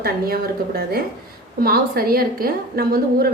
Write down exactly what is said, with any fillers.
தண்ணியாகவும் இருக்கக்கூடாது. மாவு சரியாக இருக்குது. நம்ம வந்து ஊற